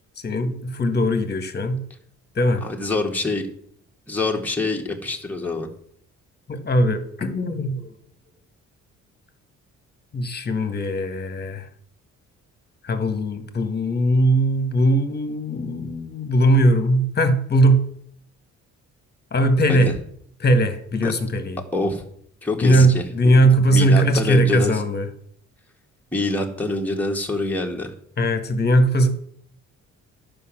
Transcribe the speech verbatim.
Senin full doğru gidiyor şu an. Değil mi? Hadi zor bir şey zor bir şey yapıştır o zaman. Abi şimdi ha bul, bul, bul, bulamıyorum. Heh, buldum. Abi Pele. Hadi. Pele. Biliyorsun Pele'yi. Of, çok Dünya, eski. Dünya Kupası'nı kaç Milattan kere önceden kazandı? milattan önceden soru geldi. Evet, Dünya Kupası